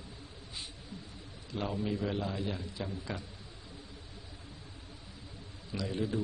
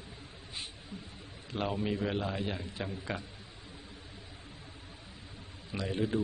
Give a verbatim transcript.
เรามีเวลาอย่างจำกัดในฤดู